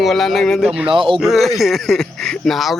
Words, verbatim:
Wala nang nandun. Naog. Naog